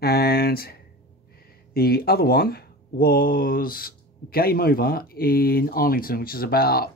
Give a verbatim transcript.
and the other one was Game Over in Arlington, which is about